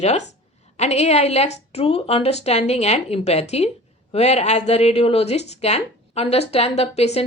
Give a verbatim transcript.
and A I lacks true understanding and empathy, whereas the radiologists can understand the patient